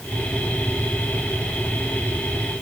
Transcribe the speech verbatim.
(no speech)